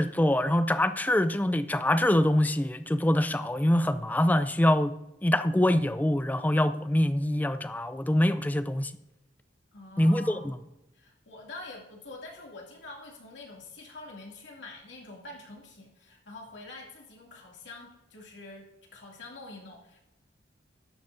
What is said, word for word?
做，然后炸翅这种得炸制的东西就做的少，因为很麻烦，需要一大锅油，然后要裹面衣，要炸，我都没有这些东西。你会做吗？我倒也不做，但是我经常会从那种西超里面去买那种半成品，然后回来自己用烤箱，就是烤箱弄一弄，